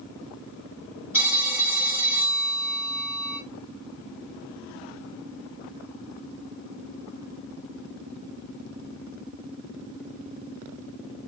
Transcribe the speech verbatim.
(no speech)